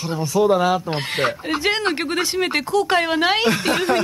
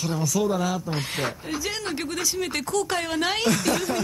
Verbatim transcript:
それもそうだなと思って。ジェンの曲で締めて後悔はないっていうふうに